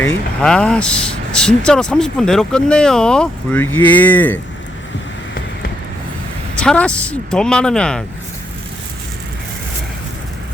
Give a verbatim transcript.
아씨 진짜로 삼십 분 내로 끝내요. 불기 차라 씨 돈 많으면